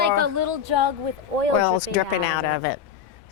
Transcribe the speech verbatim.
Like a little jug with oil. Oil's dripping, dripping out, out of it.